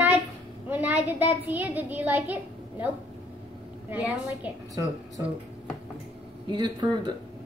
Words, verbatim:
I, when I did that to you, did you like it? Nope. And yes. I don't like it. So, so, you just proved